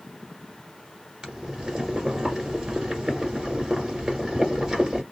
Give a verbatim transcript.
(no speech)